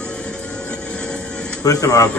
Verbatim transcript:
Questo è un altro.